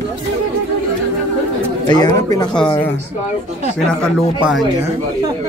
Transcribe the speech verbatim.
Ayan ang pinaka pinakalupa niya.